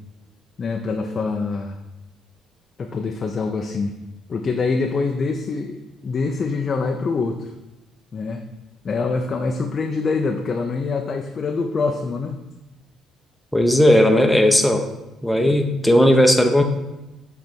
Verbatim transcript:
né, para para poder fazer algo assim, porque daí depois desse desse a gente já vai para o outro, né? Daí ela vai ficar mais surpreendida ainda, porque ela não ia estar esperando o próximo, né? Pois é, ela merece, ó. Vai ter um aniversário